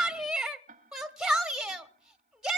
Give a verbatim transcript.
out here! We'll kill you! Get